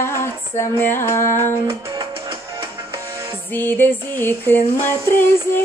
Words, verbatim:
Viața mea, zi de zi când mă trezesc,